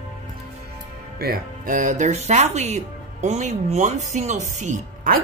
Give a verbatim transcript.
But yeah, uh, there's sadly only one single seat. I